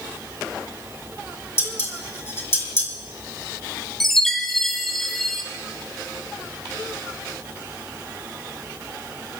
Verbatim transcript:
(no speech)